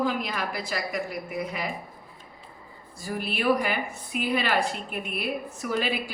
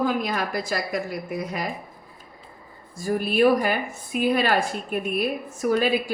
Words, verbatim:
हम यहाँ पे चेक कर लेते हैं जो लियो है सिंह राशि के लिए सोलर